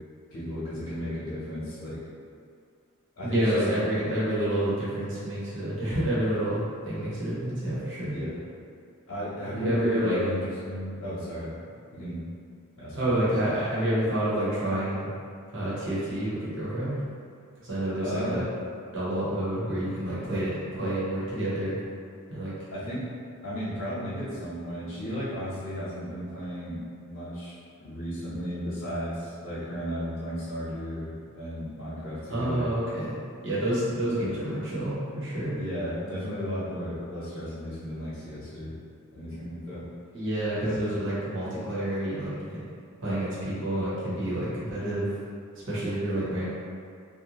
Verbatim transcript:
people because it can make a difference, like I think Yeah, it's like, just every every little difference makes a di every little thing makes a difference, yeah, for sure. Yeah. Uh, have Have you you ever, ever, like uh, just Oh, sorry. You can ask Oh, like, ha have you ever thought of, like, trying, uh, TFT with your girlfriend? 'Cause I know there's, like, Uh a double up mode where you can, like, play it play and work together and, like I think I mean, probably at some point. She, like, honestly hasn't been playing much recently besides, like, her and I have been playing Stardew and Minecraft together. Oh, okay. Yeah, those those games are more chill, for sure. Yeah, definitely a lot more less stress-inducing than, like, CS or anything like that. Yeah, 'cause those are, like, multiplayer, and, like, and playing against people, like, can be, like, competitive, especially if you're, like, ranked.